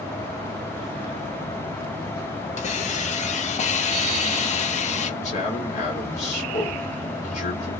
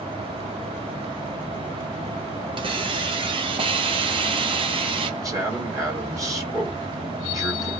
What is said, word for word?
Adam Adams spoke, drew from